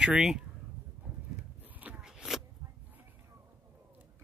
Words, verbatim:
tree.